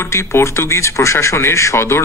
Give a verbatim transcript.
Portuguese প্রশাসনের সদর